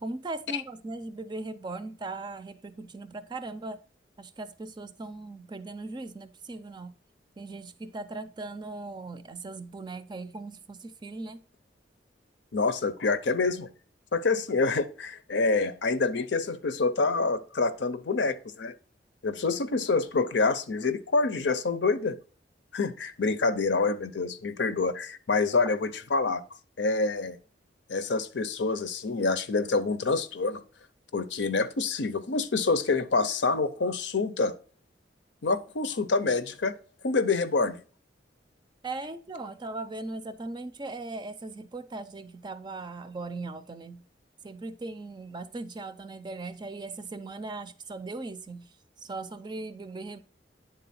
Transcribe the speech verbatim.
Como tá esse negócio, né, de bebê reborn, tá repercutindo pra caramba. Acho que as pessoas estão perdendo o juízo, não é possível, não. Tem gente que tá tratando essas bonecas aí como se fosse filho, né? Nossa, pior que é mesmo. Só que assim, é, ainda bem que essas pessoas estão tá tratando bonecos, né? Já pensou se as pessoas procriassem, misericórdia, já são doidas. Brincadeira, olha meu Deus, me perdoa. Mas olha, eu vou te falar, é, essas pessoas assim, acho que deve ter algum transtorno, porque não é possível. Como as pessoas querem passar numa consulta, numa consulta médica com bebê reborn? É, então, eu tava vendo exatamente é, essas reportagens aí que tava agora em alta, né? Sempre tem bastante alta na internet, aí essa semana acho que só deu isso, só sobre bebê